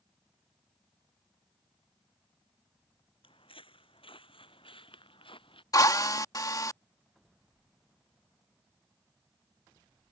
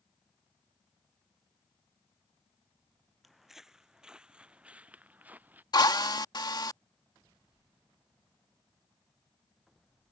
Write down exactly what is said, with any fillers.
(no speech)